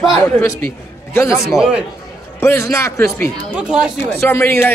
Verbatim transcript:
more crispy because it's small. But it's not crispy. What class are you in? So I'm rating that.